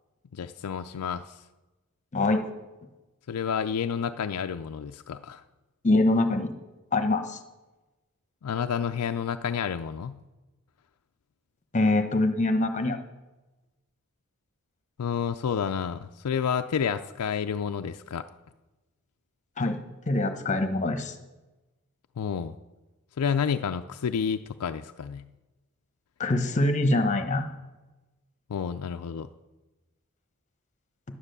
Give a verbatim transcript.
じゃあ質問します。はい。それは家の中にあるものですか？家の中にあります。あなたの部屋の中にあるもの？えーっと、俺の部屋の中にある。うーん、そうだな。それは手で扱えるものですか？はい。手で扱えるものです。ほう。それは何かの薬とかですかね？薬じゃないな。ほう、なるほど。